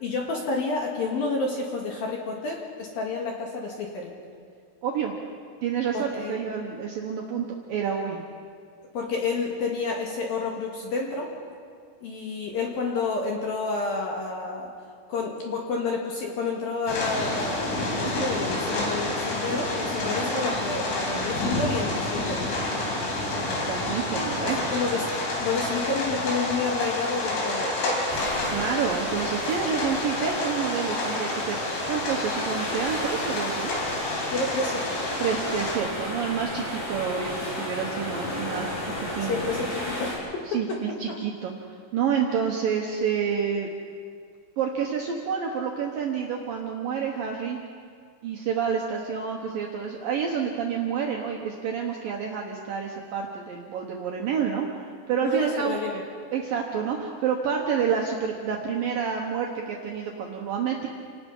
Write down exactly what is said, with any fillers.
Y yo apostaría a que uno de los hijos de Harry Potter estaría en la casa de Slytherin. Obvio, tienes razón, porque, he leído el, el segundo punto, era obvio. Porque él tenía ese Horrocrux dentro y él cuando entró a... a con, cuando, le pusi, cuando entró a la... Claro, como si tienes un Twitter, uno de los Twitter. ¿Cuántos se supone que eran? ¿Tres o dos? Tres, tres, es cierto, ¿no? El más chiquito hubiera sido más chiquito. Sí, es chiquito, ¿no? Entonces, eh, porque se supone, por lo que he entendido, cuando muere Harry y se va a la estación, que sé yo, todo eso, ahí es donde también muere, ¿no? Y esperemos que ya deja de estar esa parte del Voldemort en él, ¿no? Pero al fin y al cabo, exacto, ¿no? Pero parte de la, super, la primera muerte que ha tenido cuando lo ha metido,